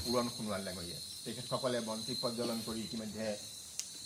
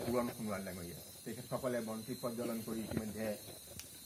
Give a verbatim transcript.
পুৰণ সোণোৱালে গ'লে তেখেতসকলে বন্তি প্ৰজ্বলন কৰি ইতিমধ্যে